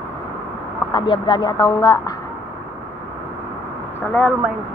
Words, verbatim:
apakah dia berani atau enggak. Soalnya lumayan